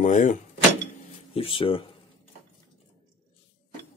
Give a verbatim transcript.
Маю и все.